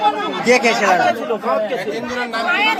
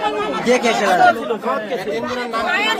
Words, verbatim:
কে কে ছিল?